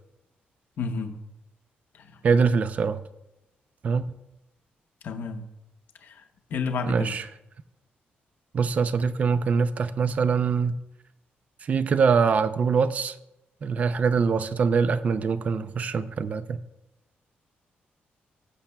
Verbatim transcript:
مهم. هي دي اللي في الاختيارات. تمام. تمام. ايه اللي بعد كده؟ ماشي. بص يا صديقي، ممكن نفتح مثلا في كده على جروب الواتس، اللي هي الحاجات البسيطة اللي هي الأكمل دي، ممكن نخش نحلها كده.